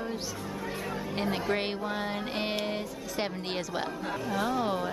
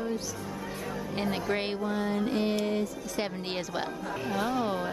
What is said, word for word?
And the gray one is seventy as well. Oh.